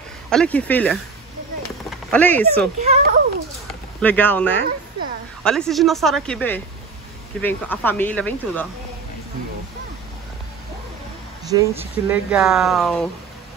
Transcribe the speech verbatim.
Olha aqui, filha. Olha isso. Legal, legal, né? Nossa. Olha esse dinossauro aqui, B. Que vem com a família, vem tudo, ó. Gente, que legal.